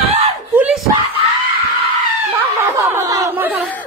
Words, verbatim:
police